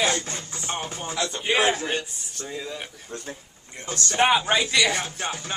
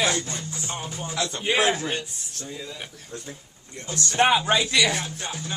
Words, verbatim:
fragrance. That's a yeah. fragrance. Listening? Yeah. Oh, stop right there.